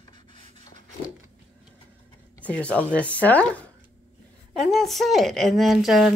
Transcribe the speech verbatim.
There's Alyssa. And that's it. And then um,